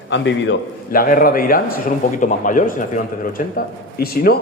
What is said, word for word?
han vivido la guerra de Irán, si son un poquito más mayores, si nacieron antes del ochenta, y si no,